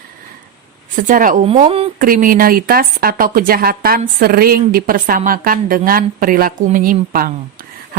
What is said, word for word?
Secara umum, kriminalitas atau kejahatan sering dipersamakan dengan perilaku menyimpang.